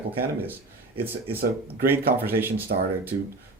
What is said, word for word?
cannabis. It's it's a great conversation starter to